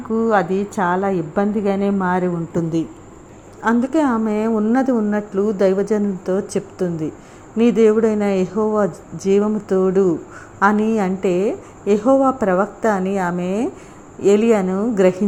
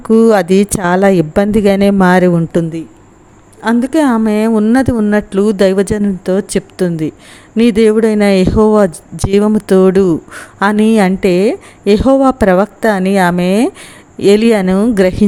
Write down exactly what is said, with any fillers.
నాకు అది చాలా ఇబ్బందిగానే మారి ఉంటుంది. అందుకే ఆమె ఉన్నది ఉన్నట్లు దైవజనుడితో చెప్తుంది. నీ దేవుడైన యెహోవా జీవము తోడు అని అంటే యెహోవా ప్రవక్త అని ఆమె ఏలియాను గ్రహించింది.